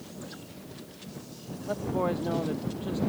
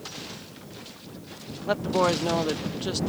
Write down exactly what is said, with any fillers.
Let the boys know that just